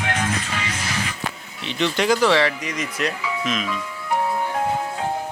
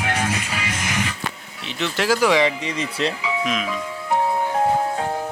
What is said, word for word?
YouTube থেকে তো add দিয়ে দিচ্ছে। হুম